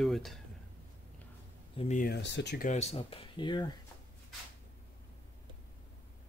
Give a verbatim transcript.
do it. Let me uh, set you guys up here.